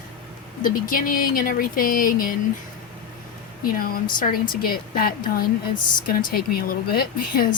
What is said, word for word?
the beginning and everything, and, you know, I'm starting to get that done. It's gonna take me a little bit because